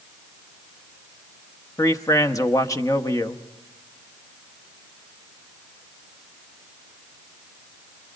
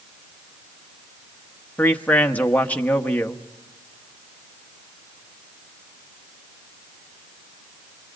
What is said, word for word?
Three friends are watching over you.